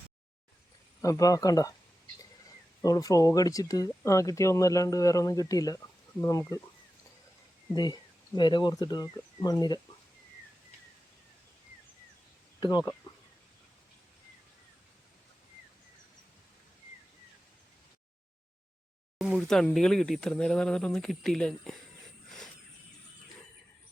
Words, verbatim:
അപ്പോൾ കണ്ട നമ്മൾ ഫ്രോഗ് അടിച്ചിട്ട് ആ കിട്ടിയ ഒന്നല്ലാണ്ട് വേറെ ഒന്നും കിട്ടിയില്ല. അപ്പോൾ നമുക്ക് ഇതേ വിര കുറച്ചിട്ട് നോക്കാം, മണ്ണിര ഇട്ട് നോക്കാം. മുഴുത്ത അണ്ടികൾ കിട്ടി, ഇത്ര നേരം നടന്നിട്ടൊന്നും കിട്ടിയില്ല.